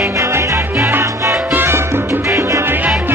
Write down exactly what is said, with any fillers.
(no speech)